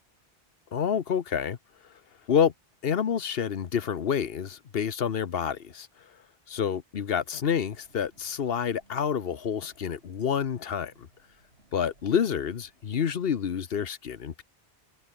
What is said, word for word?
Oh, okay. Well, animals shed in different ways based on their bodies. So you've got snakes that slide out of a whole skin at one time, but lizards usually lose their skin in